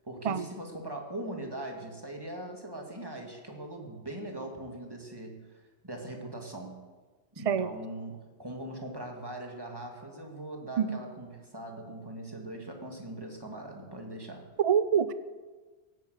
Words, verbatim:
Porque se Tá. você comprar uma unidade, sairia, sei lá, cem reais, que é um valor bem legal para um vinho desse, dessa reputação. Certo. Então, como vamos comprar várias garrafas, eu vou dar aquela conversada com o fornecedor e a gente vai conseguir um preço camarada, pode deixar. Uh!